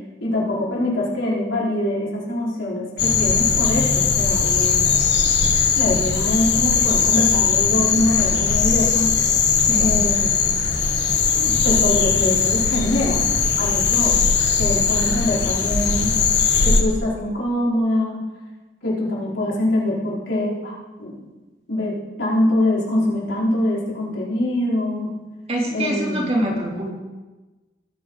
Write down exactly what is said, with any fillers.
y tampoco permitas que él invalide esas emociones que tienes por él en ese momento. La idea es como que podemos conversar los dos de una manera muy abierta eh, pues sobre lo que eso les genera a los dos, que pueden entender también que tú estás incómoda, que tú también puedas entender por qué ve tanto, de, consume tanto de este contenido. Es que eso es lo que me preocupa.